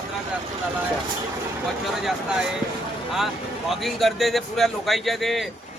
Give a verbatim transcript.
जास्त झाला आहे, मच्छर जास्त आहे. हा फॉगिंग करते ते पुऱ्या लोकांच्या ते